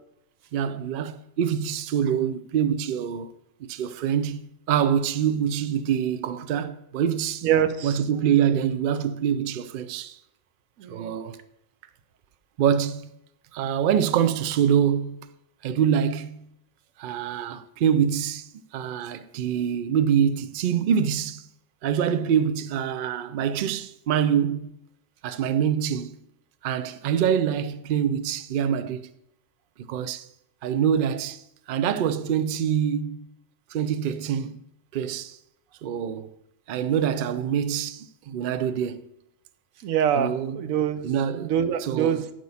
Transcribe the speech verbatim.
Yeah, you have if it's solo, you play with your with your friend, uh with you with you with the computer. But if it's Yes. multiple player, then you have to play with your friends. So, but uh, when it comes to solo, I do like uh, play with uh, the maybe the team. If it is, I usually play with uh, I choose Man U as my main team, and I usually like playing with Real Madrid because I know that, and that was twenty twenty thirteen PES. So I know that I will meet Ronaldo there. You Yeah, know, you those know, those so those